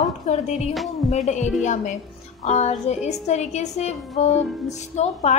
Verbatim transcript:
out कर दे रही हूँ मिड एरिया में, और इस तरीके से वो स्नो पार्ट